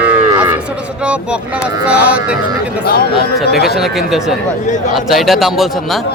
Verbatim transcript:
ছোট ছোট বকনা বাচ্চা দেখে শুনে কিনতেছেন। আচ্ছা, দেখে শুনে কিনতেছেন। আচ্ছা, এটা দাম বলছেন না?